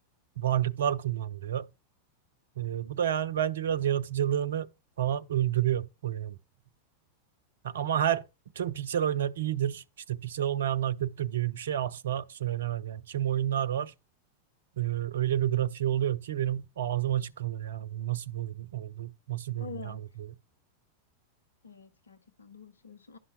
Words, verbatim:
varlıklar kullanılıyor. Ee, bu da yani bence biraz yaratıcılığını falan öldürüyor oyunun. Ha, ama her tüm piksel oyunlar iyidir, işte piksel olmayanlar kötüdür gibi bir şey asla söylenemez yani. Kim oyunlar var, e, öyle bir grafiği oluyor ki benim ağzım açık kalıyor ya. Bu nasıl bir oyun oldu? Nasıl bir oyun ya Evet. bu? diye. Evet, gerçekten doğru söylüyorsun.